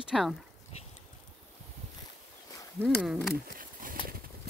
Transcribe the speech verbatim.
Town. Hmm.